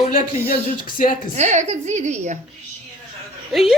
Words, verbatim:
ولا ثلاثة جوج كساكس. ايه كتزيد هي.